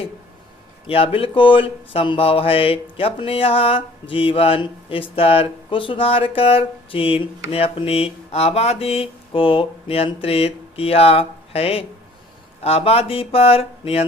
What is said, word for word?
यह बिल्कुल संभव है कि अपने यहाँ जीवन स्तर को सुधार कर चीन ने अपनी आबादी को नियंत्रित किया है। आबादी पर नियंत्रण